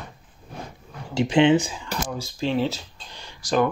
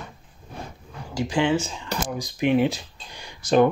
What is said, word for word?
It depends how you spin it. So